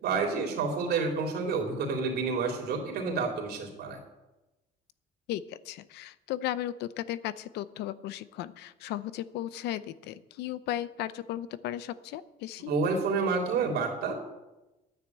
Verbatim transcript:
বা এই যে সফলতা এরকম সঙ্গে অভিজ্ঞতাগুলি বিনিময়ের সুযোগ এটা কিন্তু আত্মবিশ্বাস বাড়ায়। ঠিক আছে। তো গ্রামের উদ্যোক্তাদের কাছে তথ্য বা প্রশিক্ষণ সহজে পৌঁছায় দিতে কি উপায় কার্যকর হতে পারে সবচেয়ে বেশি? মোবাইল ফোনের মাধ্যমে বার্তা